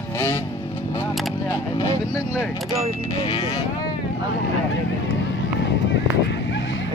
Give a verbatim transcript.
เป็นนึ่งเลย